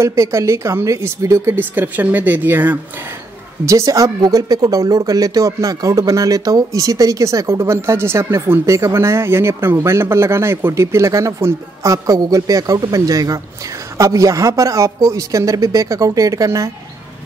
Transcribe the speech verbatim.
Google पे का link हमने इस वीडियो के डिस्क्रिप्शन में दे दिया है। जैसे आप गूगल पे को डाउनलोड कर लेते हो, अपना अकाउंट बना लेता हो, इसी तरीके से अकाउंट बनता है जैसे आपने फ़ोन पे का बनाया, यानी अपना मोबाइल नंबर लगाना, एक ओ टी पी लगाना, फ़ोन आपका गूगल पे अकाउंट बन जाएगा। अब यहाँ पर आपको इसके अंदर भी बैंक अकाउंट ऐड करना है।